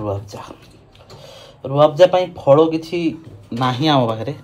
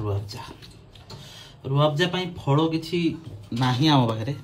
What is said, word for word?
रुआबजा रुआबजा फल किसी ना आम पाखे